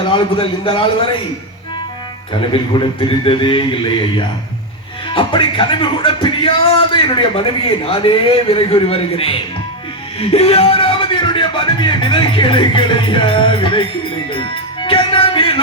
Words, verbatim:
நாள் முதல் இந்த நாள் வரை கனவில் கூட பிரிந்ததே இல்லை ஐயா. அப்படி கனவில் கூட பிரியாத என்னுடைய மனைவியை நானே விலகி வருகிறேன். யாராவது என்னுடைய மனைவியை விலை கேளுங்கள் ஐயா, விலை கேளுங்கள். கனவில்